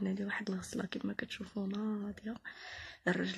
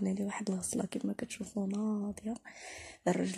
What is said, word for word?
درنا لي واحد الغسله كما كتشوفوا ناضيه. الرجل